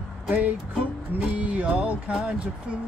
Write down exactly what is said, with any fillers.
They cook me all kinds of food.